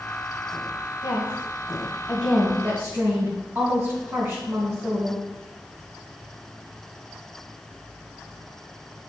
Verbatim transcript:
Yes, again that strained, almost harsh monosyllable.